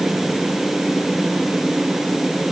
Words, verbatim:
(no speech)